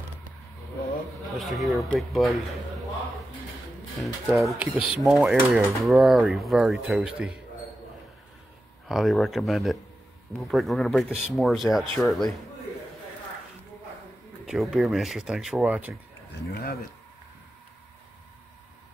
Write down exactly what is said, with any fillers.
Mister here, big buddy. And uh, we keep a small area, very, very toasty. Highly recommend it. We'll break, we're going to break the s'mores out shortly. Joe Beermaster, thanks for watching. And you have it.